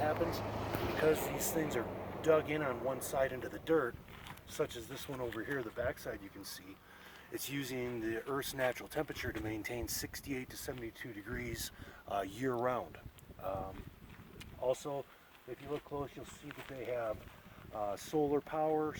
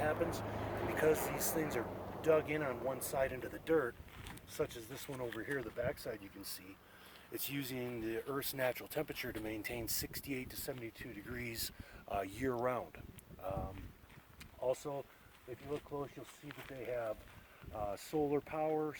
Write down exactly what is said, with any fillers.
happens because these things are dug in on one side into the dirt, such as this one over here, the backside you can see. It's using the Earth's natural temperature to maintain sixty-eight to seventy-two degrees uh, year round. Um, also, if you look close, you'll see that they have uh, solar power,